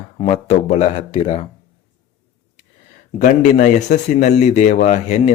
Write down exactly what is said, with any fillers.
ಮತ್ತೊಬ್ಬಳ ಹತ್ತಿರ. ಗಂಡಿನ ಯಶಸ್ಸಿನಲ್ಲಿ ದೇವ ಹೆಣ್ಣಿನ